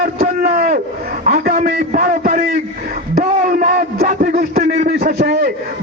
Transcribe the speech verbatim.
জন্য আগামী বারো তারিখ দল মত জাতিগোষ্ঠী নির্বিশেষে